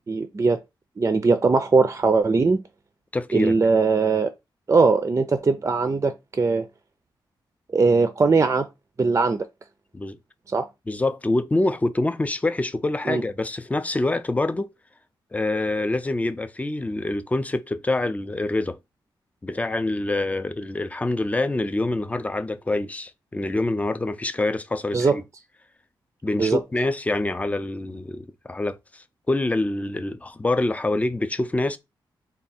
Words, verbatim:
بي بي يعني بيتمحور حوالين ال تفكيرك. اه ان انت تبقى عندك آه، آه، قناعة باللي عندك. بز- صح. بالظبط، وطموح، والطموح مش وحش وكل مم. حاجة، بس في نفس الوقت برضو آه لازم يبقى فيه الكونسبت بتاع ال- الرضا، بتاع ال- ال- الحمد لله ان اليوم النهارده عدى كويس، ان اليوم النهارده مفيش كوارث حصلت فيه. بالظبط. بنشوف بالظبط. ناس يعني على ال... على كل ال- الاخبار اللي حواليك، بتشوف ناس